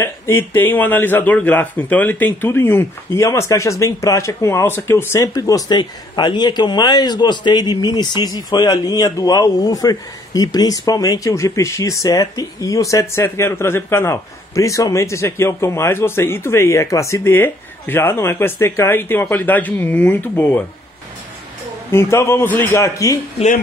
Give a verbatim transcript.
E tem um analisador gráfico, então ele tem tudo em um. E é umas caixas bem práticas com alça que eu sempre gostei. A linha que eu mais gostei de Mini Sys foi a linha Dual Woofer e principalmente o G P X sete e o setenta e sete que eu quero trazer para o canal. Principalmente esse aqui é o que eu mais gostei. E tu vê, é classe D, já não é com S T K e tem uma qualidade muito boa. Então vamos ligar aqui. Lembra